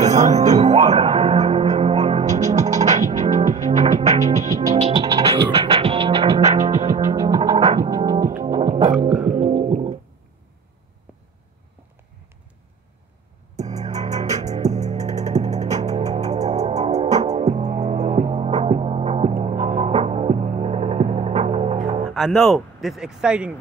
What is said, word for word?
Underwater. I know this exciting